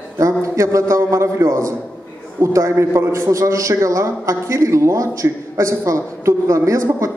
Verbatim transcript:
Tá? E a planta estava maravilhosa. O timer parou de funcionar, já chega lá, aquele lote, aí você fala, tudo na mesma quantidade.